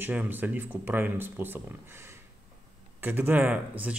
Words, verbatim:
Получаем заливку правильным способом. Когда